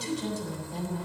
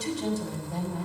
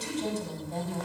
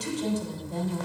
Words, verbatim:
Ci centro del bene